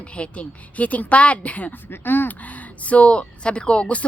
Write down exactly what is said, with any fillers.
heating heating pad. So sabi ko gusto